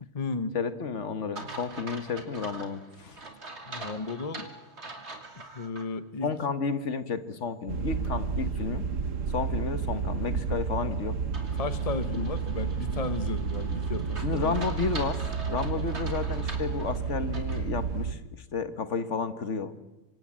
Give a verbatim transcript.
Hmm. Seyrettin mi onları? Son filmini seyrettin mi Rambo'nun? Rambo'nun e, Son ilk... Kan diye bir film çekti, son film. İlk Kan, ilk filmi. Son filmi de Son Kan. Meksika'ya falan gidiyor. Kaç tane film var ki? Ben bir tane izledim yani. İki Şimdi Rambo bir var. Rambo birde zaten işte bu askerliğini yapmış. İşte kafayı falan kırıyor.